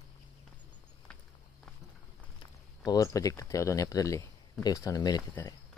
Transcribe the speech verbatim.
Power project ಯಾವುದೋ ನೆಪದಲ್ಲಿ ದೇವಸ್ಥಾನ ಮೇಲೆತ್ತಿದ್ದಾರೆ.